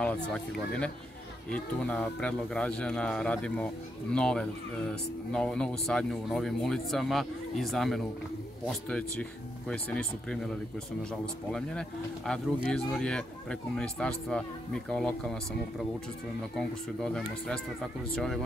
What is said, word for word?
svake godine i tu na predlog građana radimo nove, novu sadnju u novim ulicama i zamenu postojećih koje se nisu primile ili koje su nažalost polemljene, a drugi izvor je preko ministarstva, mi kao lokalna samouprava učestvujemo na konkursu i dodajemo sredstva, tako da će ove